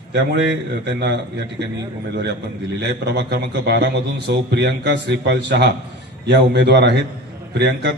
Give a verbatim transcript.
त्यामुळे त्यांना या ठिकाणी उमेदवारी आपण दिलेली आहे। प्रभाग क्रमांक बारा मधून सौ प्रियंका श्रीपाल शहा या उमेदवार आहेत। प्रियंका